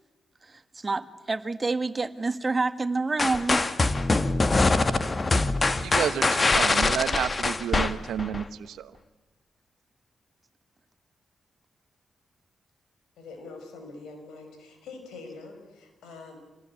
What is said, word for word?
It's not every day we get Mister Hack in the room. You guys are just fun, but I'd have to do it every ten minutes or so. I didn't know if somebody unmiked. Hey, Taylor. Um,